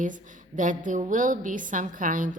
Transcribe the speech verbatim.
is that there will be some kind